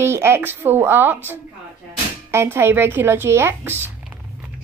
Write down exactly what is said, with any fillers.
G X Full Art, and a regular G X.